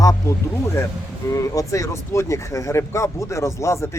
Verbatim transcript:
А по-друге, оцей розплодник грибка буде розлазити